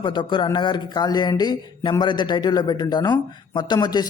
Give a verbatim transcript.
ప్రతి ఒక్కరు అన్నగారికి కాల్ చేయండి. నెంబర్ అయితే టైటిల్లో పెట్టుంటాను. మొత్తం వచ్చేసి